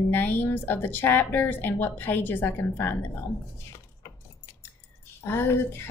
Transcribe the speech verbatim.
names of the chapters and what pages I can find them on. Okay.